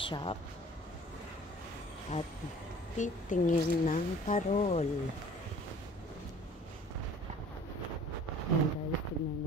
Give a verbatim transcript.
shop at titingin ng parol. Ayan guys, tignan nyo.